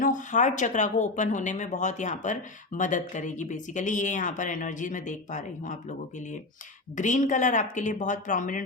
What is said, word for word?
No heart चक्रा को open होने में बहुत यहाँ पर मदद करेगी। बेसिकली ये यहाँ पर एनर्जी मैं देख पा रही हूँ आप लोगों के लिए। ग्रीन कलर आपके लिए बहुत प्रोमिनेंट